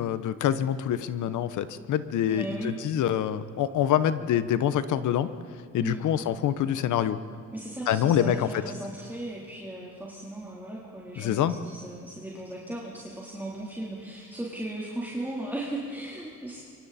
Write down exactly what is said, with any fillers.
heu, de quasiment tous les films maintenant, en fait. Ils te mettent des ils te Ouais. disent, heu: «On on va mettre des des bons acteurs dedans et du coup, on s'en fout un peu du scénario». Mais c'est ça, Bah c'est non les ça mecs, en fait. les entrées et puis, heu, forcément, heu, voilà quoi, les C'est gens ils se ça. disent, heu: «C'est des bons acteurs donc c'est forcément un bon film». Sauf que franchement, heu, s